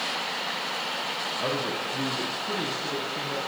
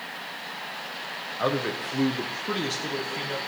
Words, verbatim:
Out of it flew the prettiest little peanut